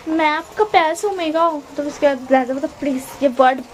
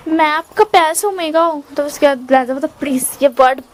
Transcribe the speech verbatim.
मैं आपका पैसा घूमेगा तो उसके बाद मतलब प्लीज ये वर्ड